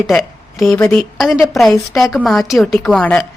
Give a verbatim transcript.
രേവതി അതിന്റെ price tag മാറ്റി ഒട്ടിക്കുവാണ്.